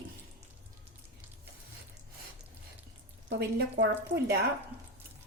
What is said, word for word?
അപ്പോൾ വലിയ കുഴപ്പമില്ല.